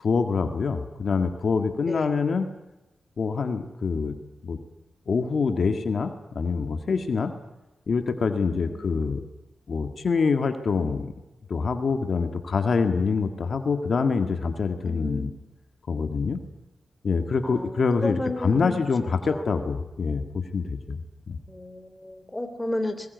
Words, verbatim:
부업을 하고요. 그다음에 부업이 네. 끝나면은 뭐 한 그 뭐 오후 네 시나 아니면 뭐 세 시나 이럴 때까지 인제 그 뭐 취미 활동도 하고 그다음에 또 가사에 밀린 것도 하고 그다음에 인제 잠자리 드는 음. 거거든요. 예 그래고 아 그래 가지고 이렇게 그러면은 밤낮이 좀 진짜 바뀌었다고 예 보시면 되죠. 네. 어 어 그러면은 진